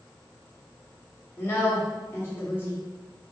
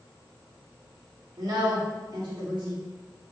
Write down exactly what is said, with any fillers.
No, answered the Woozy.